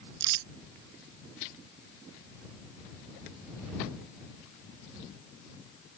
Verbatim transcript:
(no speech)